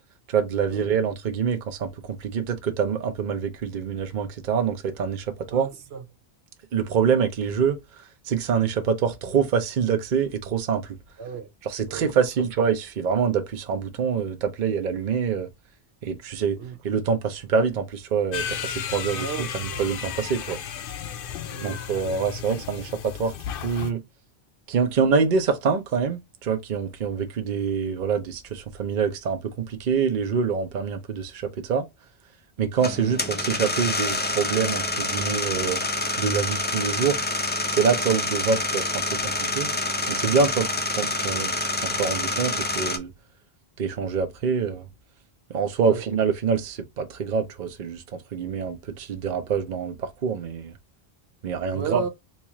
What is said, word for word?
tu vois, de la vie réelle, entre guillemets, quand c'est un peu compliqué. Peut-être que tu as un peu mal vécu le déménagement, et cetera. Donc ça a été un Ouais, échappatoire. c'est ça. Le problème avec les jeux, c'est que c'est un échappatoire trop facile d'accès et trop simple. Ah ouais. Genre, c'est très Trop, trop facile, tu vois, il simple. suffit vraiment d'appuyer sur un bouton, euh, ta play, elle est allumée, euh, et tu sais, Mm. et le temps passe super vite en plus, tu vois, euh, t'as passé trois heures dessus, Ouais, t'as même pas vu le temps passer, tu vois. Donc, euh, ouais, c'est vrai que c'est un échappatoire qui peut, qui, en- qui en a aidé certains quand même, tu vois, qui ont, qui ont vécu des, voilà, des situations familiales, et cetera un peu compliquées, les jeux leur ont permis un peu de s'échapper de ça. Mais quand c'est juste pour s'échapper des problèmes, entre guillemets, euh, de la vie de tous les jours, c'est là, toi, où déjà, ça peut être un peu compliqué. Mais c'est bien, toi, que tu t'en t'en sois rendu compte et que t'aies échangé après. euh. En soi, au ouais. final, au final, c'est pas très grave, tu vois, c'est juste, entre guillemets, un petit dérapage dans le parcours, mais mais rien de Ouais, grave. ouais.